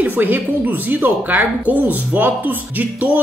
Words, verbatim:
Ele foi reconduzido ao cargo com os votos de todos